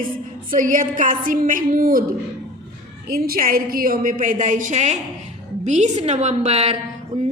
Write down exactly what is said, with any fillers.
सैयद कासिम महमूद, इन शायर की यौम पैदाइश है बीस नवंबर